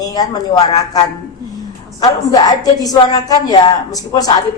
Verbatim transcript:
Ini kan menyuarakan. Kalau nggak ada disuarakan ya meskipun saat itu